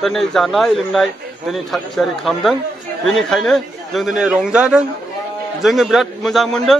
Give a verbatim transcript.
दिनै जानाय लोंनाय दिनै थाग थियारि खालामदों बेनिखायनो जों दिनै रंजादों जोङो बिराद मोजां मोनदों।